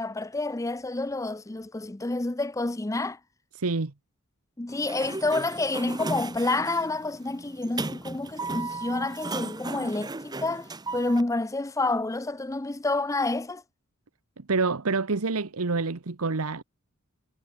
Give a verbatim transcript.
la parte de arriba solo los, los cositos esos de cocinar. Sí. Sí, he visto una que viene como plana, una cocina que yo no sé cómo que funciona, que es como eléctrica, pero me parece fabulosa. ¿Tú no has visto una de esas? Pero, pero ¿qué es ele- lo eléctrico? La,